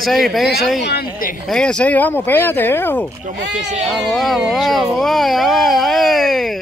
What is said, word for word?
Sí, pégate ahí. Pégate ahí, vamos, pégate, viejo. Como que se vamos, vamos, vamos, vaya, vaya, eh.